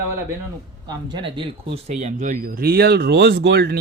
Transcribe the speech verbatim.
વાળા બહેનોનું આમ છે ને દિલ ખુશ થઈ જાય. એમ જોઈ લો રિયલ રોઝ ગોલ્ડ ની